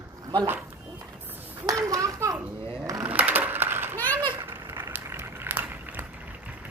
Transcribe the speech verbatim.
Mala. Nana. Yeah. Nana.